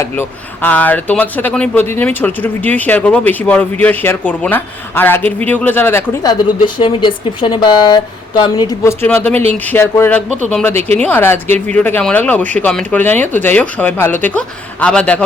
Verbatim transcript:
লাগলো। আর তোমাদের সাথে এখন আমি প্রতিদিন আমি ছোটো ছোটো ভিডিও শেয়ার করবো, বেশি বড় ভিডিও শেয়ার করবো না। আর আগের ভিডিওগুলো যারা দেখোনি তাদের উদ্দেশ্যে আমি ডেসক্রিপশানে বা কমিউনিটি পোস্টের মাধ্যমে লিঙ্ক শেয়ার করে রাখবো, তো তোমরা দেখে নিও। আর আজকের ভিডিওটা কেমন লাগলো অবশ্যই কমেন্ট করে জানিও। তো যাই হোক, সবাই ভালো থেকো, আবার দেখা।